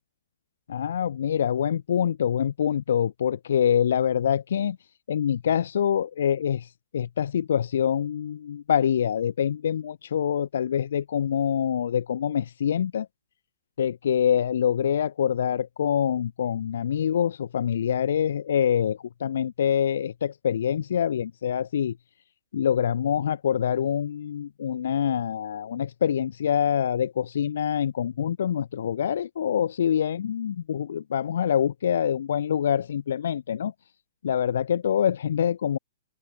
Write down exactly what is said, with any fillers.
Ah, mira, buen punto, buen punto, porque la verdad es que en mi caso eh, es, esta situación varía, depende mucho tal vez de cómo, de cómo me sienta, de que logré acordar con, con amigos o familiares eh, justamente esta experiencia, bien sea si logramos acordar un- una, una experiencia de cocina en conjunto en nuestros hogares o si bien bu- vamos a la búsqueda de un buen lugar simplemente, ¿no? La verdad que todo depende de cómo